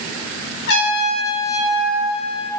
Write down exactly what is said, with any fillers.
(no speech)